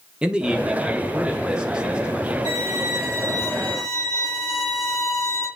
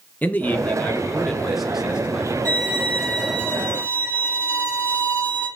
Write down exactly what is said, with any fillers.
In the evening, I reported my success to my family.